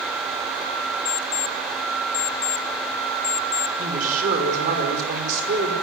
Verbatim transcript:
He was sure his mother was going to school.